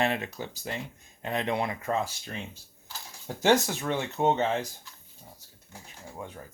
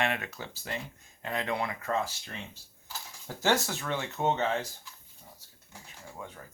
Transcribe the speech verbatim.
planet eclipse thing, and I don't want to cross streams. But this is really cool, guys. Oh, let's get to make sure it was right